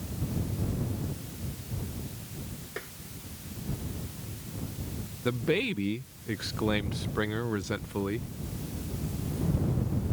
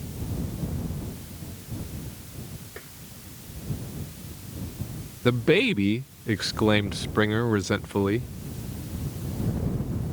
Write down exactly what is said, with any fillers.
The baby? Exclaimed Springer resentfully.